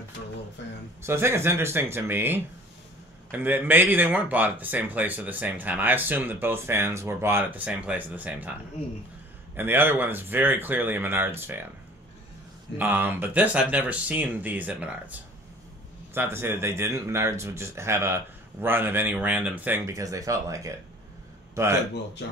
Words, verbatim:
for a little fan. So the thing that's interesting to me, and that maybe they weren't bought at the same place at the same time. I assume that both fans were bought at the same place at the same time. Mm. And the other one is very clearly a Menards fan. Mm. Um, but this, I've never seen these at Menards. It's not to say that they didn't. Menards would just have a run of any random thing because they felt like it. But, yeah, well, John